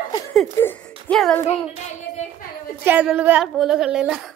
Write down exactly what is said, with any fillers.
Channel को channel को यार फॉलो कर लेना।